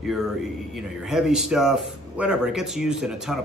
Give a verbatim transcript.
your, you know, your heavy stuff, whatever. It gets used in a ton of